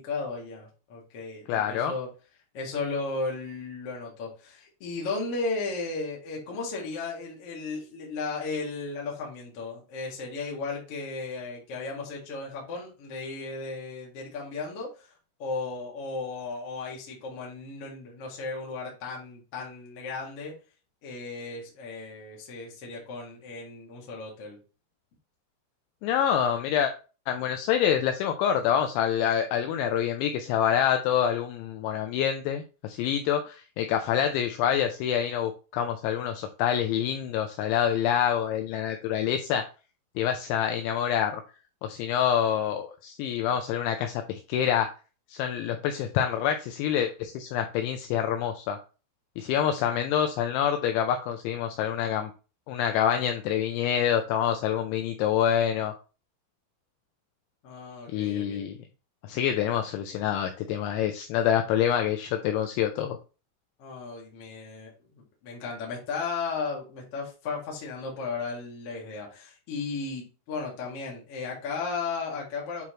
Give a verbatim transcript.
Ubicado allá. Ok, Claro. eso, eso lo, lo anoto. ¿Y dónde, eh, cómo sería el, el, la- el alojamiento? Eh, ¿sería igual que, que habíamos hecho en Japón, de ir, de, de ir cambiando? ¿O, o, o ahí sí, como en, no, no sé, un lugar tan, tan grande, eh, eh, se- sería con, en un solo hotel? No, mira, en Buenos Aires la hacemos corta, vamos a, la- a algún Airbnb que sea barato, algún monoambiente, facilito. El Cafalate de Ushuaia, sí, ahí nos buscamos algunos hostales lindos al lado del lago, en la naturaleza, te vas a enamorar. O si no, sí, vamos a alguna casa pesquera, son, los precios están re accesibles, es, es una experiencia hermosa. Y si vamos a Mendoza, al norte, capaz conseguimos alguna cam- una cabaña entre viñedos, tomamos algún vinito bueno. Ah, ok, ok. Y así que tenemos solucionado este tema. Es, no te hagas problema que yo te consigo todo. Ay, me, me encanta, me está, me está fa- fascinando por ahora la idea. Y bueno, también, eh, acá, acá para